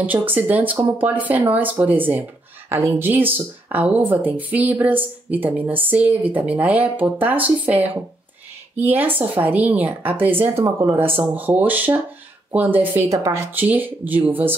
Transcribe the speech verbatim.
antioxidantes como polifenóis, por exemplo. Além disso, a uva tem fibras, vitamina C, vitamina E, potássio e ferro. E essa farinha apresenta uma coloração roxa quando é feita a partir de uvas